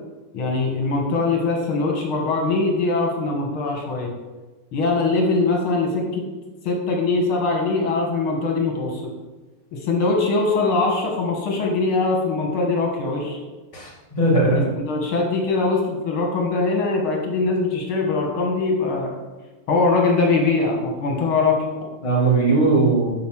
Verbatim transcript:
يعني المنطقه اللي فيها السندوتش ب اربعة جنيه دي اعرف انها منطقه عشوائيه. يعلى الليفل مثلا لسكه ستة جنيه سبعة جنيه اعرف المنطقه دي متوسطه. السندوتش يوصل ل عشرة خمستاشر جنيه اعرف المنطقه دي راقيه وش. السندوتشات دي كده وصلت للرقم ده هنا يبقى اكيد الناس بتشتري بالارقام دي، يبقى هو الراجل ده بيبيع في منطقه راقيه. اه بيقولوا